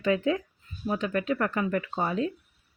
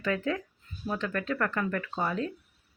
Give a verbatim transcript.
అయితే మూత పెట్టి పక్కన పెట్టుకోవాలి.